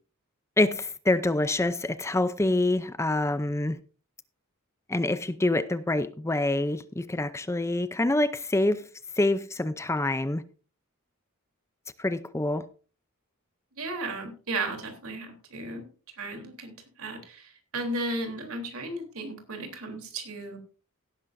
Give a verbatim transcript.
It's they're delicious, it's healthy, um, and if you do it the right way, you could actually kinda, like, save save some time. It's pretty cool. Yeah, yeah, I'll definitely have to try and look into that. And then I'm trying to think when it comes to